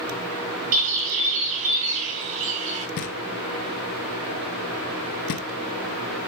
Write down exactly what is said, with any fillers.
(no speech)